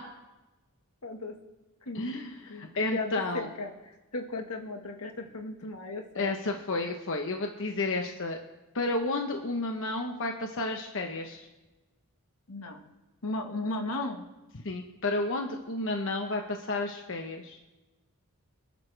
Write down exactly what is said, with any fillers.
Piada Então, seca. Tu conta-me outra, que esta foi muito má, eu sei. essa foi, foi. Eu vou-te dizer esta. Para onde o mamão vai passar as férias? Não. Uma, uma mão? Sim. Para onde o mamão vai passar as férias?